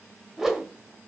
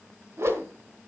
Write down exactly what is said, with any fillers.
(no speech)